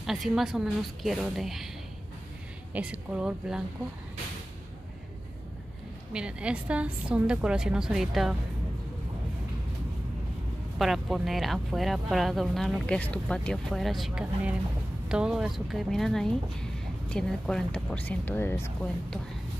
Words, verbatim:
Así más o menos quiero de ese color blanco. Miren, estas son decoraciones ahorita para poner afuera, para adornar lo que es tu patio afuera, chicas. Miren, todo eso que miran ahí tiene el cuarenta por ciento de descuento.